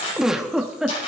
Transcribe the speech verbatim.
(no speech)